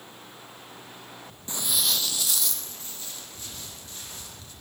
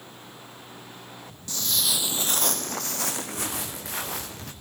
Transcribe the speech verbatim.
(no speech)